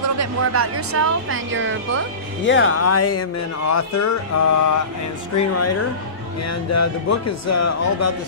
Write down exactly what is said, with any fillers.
A little bit more about yourself and your book? Yeah, I am an author uh, and screenwriter, and uh, the book is uh, all about the